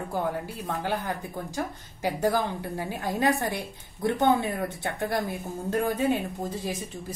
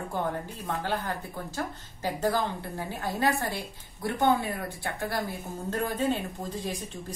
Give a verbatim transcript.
అనుకోవాలండి. ఈ మంగళహారతి కొంచెం పెద్దగా ఉంటుందండి. అయినా సరే గురు పౌర్ణమి రోజు చక్కగా మీకు ముందు రోజే నేను పూజ చేసి చూపిస్తాను.